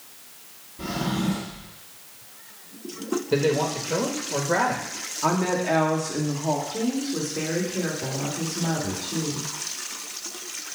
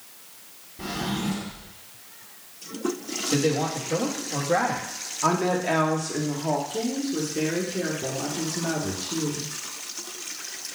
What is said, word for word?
Did they want to kill him or grab him? I met Alice in the hall. James was very careful of his mother, too.